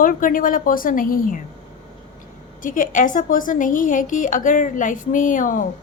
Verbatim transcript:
Solve करने वाला person नहीं है, ठीक है? ऐसा पर्सन नहीं है कि अगर लाइफ में अ,